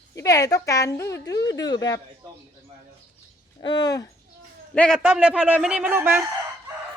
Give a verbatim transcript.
อีแม่ต้องการดื้อดื้อดื้อแบบเออเล่นกับต้มเลยพาลอยมานี่มาลูกมา